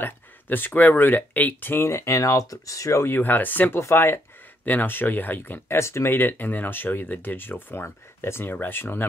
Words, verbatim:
the square root of eighteen, and I'll show you how to simplify it. Then I'll show you how you can estimate it, and then I'll show you the digital form that's an irrational number.